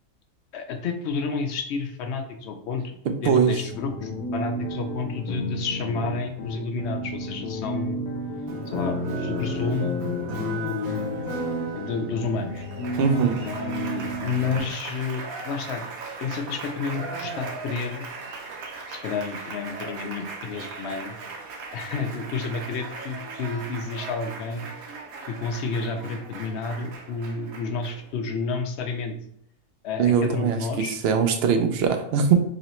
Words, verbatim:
Até poderão existir fanáticos ao ponto, dentro Pois, destes grupos, fanáticos ao ponto de, de se chamarem os Iluminados, ou seja, são, sei lá, o supra-sumo de- dos humanos. uhum, Mas, eh, lá está, eu satisfeito mesmo por estar a querer, se calhar também um bocadinho a minha pequenez de mãe, depois também querer que, que exista alguém que consiga já predeterminar o- os nossos futuros, não necessariamente eh, em eu cada um também de acho que nós. isso é um extremo já.